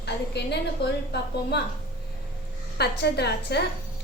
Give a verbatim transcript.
அதுக்கு என்னென்ன பொருள் பார்ப்போமா? பச்சை திராட்சை,